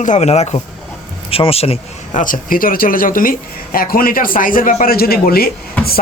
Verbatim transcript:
বলতে হবে না, রাখো, সমস্যা নেই। আচ্ছা ভিতরে চলে যাও তুমি। এখন এটার সাইজের ব্যাপারে যদি বলি,